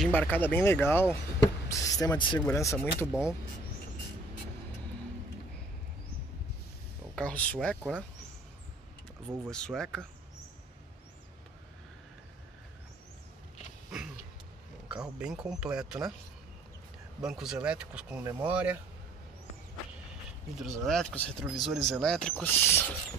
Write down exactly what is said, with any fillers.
Embarcada bem legal, sistema de segurança muito bom. O carro sueco, né? A Volvo é sueca. Um carro bem completo, né? Bancos elétricos com memória, vidros elétricos, retrovisores elétricos.